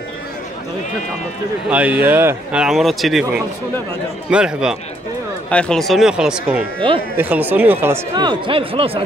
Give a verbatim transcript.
اييه انا عمرو التليفون مرحبا. هاي خلصوني وخلصكم. يخلصوني وخلصكم. اه تعال خلاص.